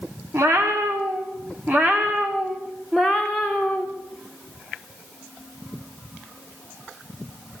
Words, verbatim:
(no speech)